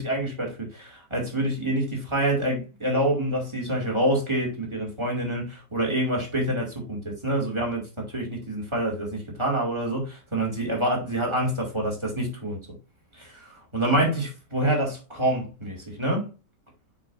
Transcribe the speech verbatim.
sich eingesperrt fühlt. Als würde ich ihr nicht die Freiheit erlauben, dass sie zum Beispiel rausgeht mit ihren Freundinnen oder irgendwas später in der Zukunft jetzt. Ne? Also wir haben jetzt natürlich nicht diesen Fall, dass ich das nicht getan habe oder so, sondern sie erwartet, sie hat Angst davor, dass ich das nicht tue und so. Und dann meinte ich, woher das kommt mäßig, ne?